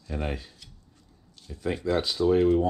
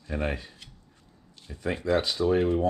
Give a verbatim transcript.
And I, I think that's the way we want